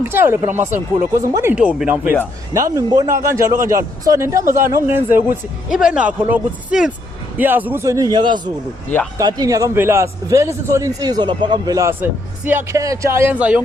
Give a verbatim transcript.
Ngitshela phela masengikhulu because ngibona intombi namfethu nami ngibona kanjalo kanjalo so nentombazana okungenzeka ukuthi ibe nakho lo ukuthi since yazi ukuthi wena inyaka Zulu kanti inyaka Mvelase vele sithola insizwa lapha kaMvelase siyakhetha yenza